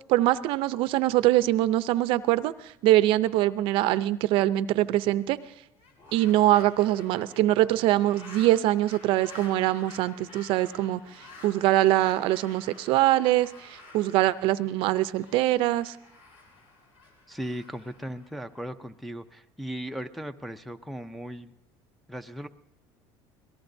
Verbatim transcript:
Por más que no nos gusta, nosotros decimos no estamos de acuerdo, deberían de poder poner a alguien que realmente represente y no haga cosas malas, que no retrocedamos diez años otra vez como éramos antes, tú sabes, como juzgar a la, a los homosexuales, juzgar a las madres solteras. Sí, completamente de acuerdo contigo. Y ahorita me pareció como muy gracioso